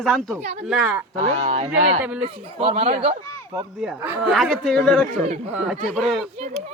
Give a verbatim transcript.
জানতো না তাহলে আমি লইছি পপ দিয়া পপ দিয়া আগে থেকে রাখছো আচ্ছা পরে